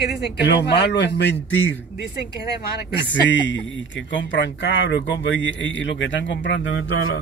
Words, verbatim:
Que dicen que lo malo es mentir. Dicen que es de marca. Sí, y que compran caro y, compran, y, y, y lo que están comprando en todas las